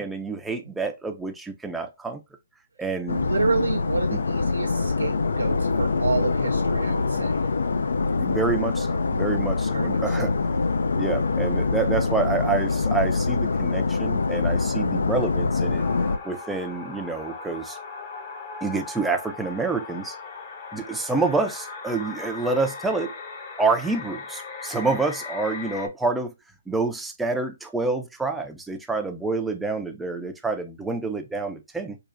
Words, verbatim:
and then you hate that of which you cannot conquer. And literally one of the easiest scapegoats for all of history, I would say. Very much so. Very much so. Yeah, and that, that's why I, I, I see the connection and I see the relevance in it within, you know, because you get two African Americans. Some of us, uh, let us tell it, are Hebrews. Some of us are, you know, a part of those scattered twelve tribes. They try to boil it down to there. They try to dwindle it down to ten.